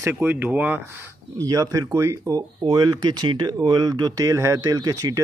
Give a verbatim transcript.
से कोई धुआं या फिर कोई ऑयल के छींटे, ऑयल जो तेल है तेल के छींटे